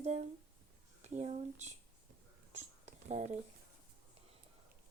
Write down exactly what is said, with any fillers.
jeden, pięć, cztery.